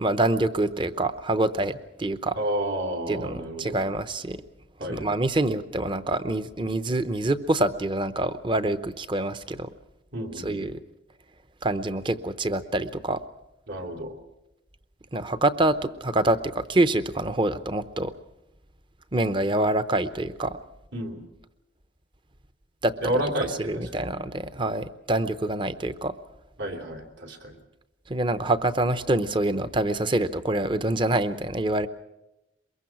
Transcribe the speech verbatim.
まあ、弾力というか歯ごたえっていうかっていうのも違いますし、はい、そのまあ店によってもなんか 水, 水, 水っぽさっていうとなんか悪く聞こえますけど、うん、そういう感じも結構違ったりとか。なるほど。なんか博多と博多っていうか九州とかの方だともっと麺が柔らかいというか、うん、だったりとかするみたいなので、はい、弾力がないというか。はいはい、確かに。それでなんか博多の人にそういうのを食べさせるとこれはうどんじゃないみたいな言われ